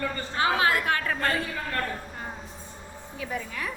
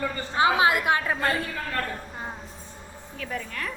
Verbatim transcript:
ஆமா அது காட்ற மாதிரி இங்க பாருங்க.